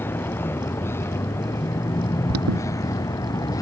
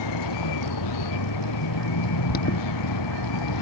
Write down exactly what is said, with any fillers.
(no speech)